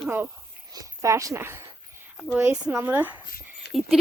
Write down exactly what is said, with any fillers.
ഫാഷനാണ്. അപ്പോൾ നമ്മൾ ഇത്തിരി